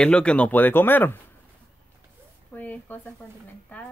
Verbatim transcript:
¿Qué es lo que no puede comer? Pues cosas condimentadas.